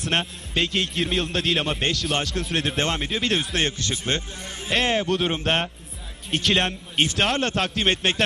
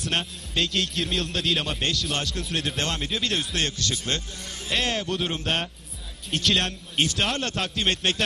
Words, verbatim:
Belki ilk yirmi yılında değil ama beş yılı aşkın süredir devam ediyor. Bir de üstüne yakışıklı. E bu durumda ikilem iftiharla takdim etmekten